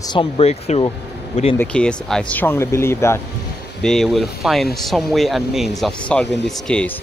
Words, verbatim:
some breakthrough within the case. I strongly believe that they will find some way and means of solving this case